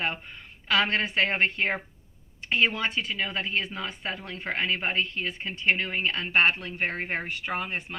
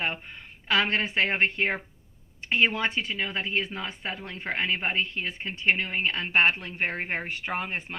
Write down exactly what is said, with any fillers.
So I'm going to say over here, he wants you to know that he is not settling for anybody. He is continuing and battling very, very strong as much